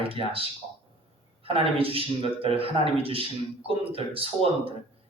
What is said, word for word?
알게 하시고 하나님이 주신 것들, 하나님이 주신 꿈들, 소원들